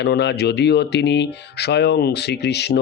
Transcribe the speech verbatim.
কেননা যদিও তিনি স্বয়ং শ্রীকৃষ্ণ